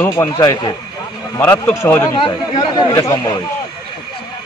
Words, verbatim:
পঞ্চায়েতের মারাত্মক সহযোগিতায় এটা সম্ভব হয়েছে।